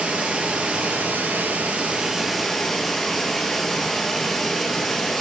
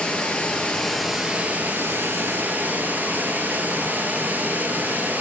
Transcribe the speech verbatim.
(no speech)